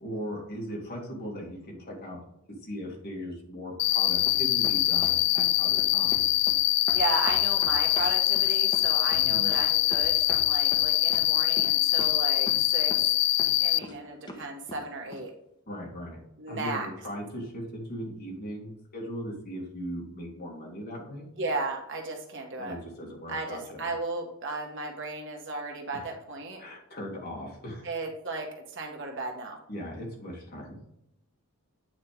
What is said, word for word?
Or is it flexible that you can check out to see if there's more productivity done at other times? Yeah, I know my productivity, so I know that I'm good from like like in the morning until like six. I mean, and it depends, seven or eight Right, right. Have you ever max. tried to shift it to an evening schedule to see if you make more money that way? Yeah, I just can't do And it. it just doesn't work. I just Gotcha. I will. Uh, my brain is already by that point. Turned off. It's like it's time to go to bed now. Yeah, it's mush time.